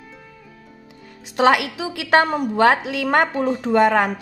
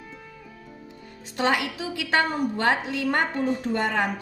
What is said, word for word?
Setelah itu kita membuat lima puluh dua rantai.